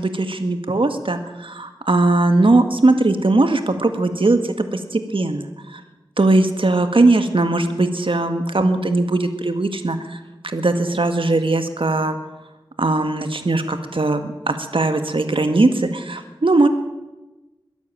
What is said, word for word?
быть очень непросто, а, но смотри, ты можешь попробовать делать это постепенно. То есть, э, конечно, может быть, э, кому-то не будет привычно, когда ты сразу же резко ам, начнешь как-то отстаивать свои границы, но, может